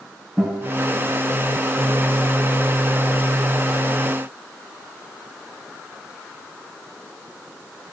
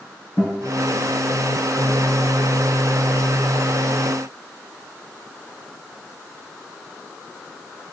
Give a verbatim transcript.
(no speech)